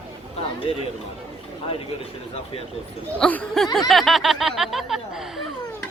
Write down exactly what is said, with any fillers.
Tamam veriyorum abi. Haydi görüşürüz. Afiyet olsun.